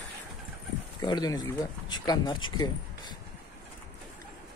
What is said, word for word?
Gördüğünüz gibi çıkanlar çıkıyor.